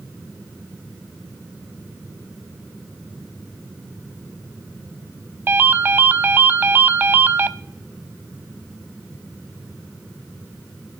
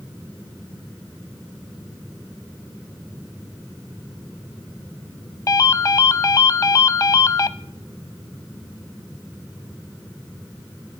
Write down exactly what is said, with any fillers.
(no speech)